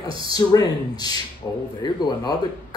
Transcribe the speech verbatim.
A syringe. Oh, there you go, another